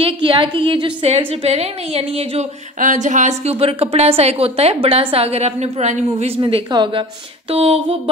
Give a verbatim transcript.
ये किया कि ये जो सेल्स रिपेयर है ना, यानी ये जो जहाज के ऊपर कपड़ा सा एक होता है बड़ा सा, अगर आपने पुरानी मूवीज में देखा होगा, तो वो